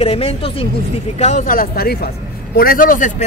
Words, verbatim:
incrementos injustificados a las tarifas. Por eso los esperamos.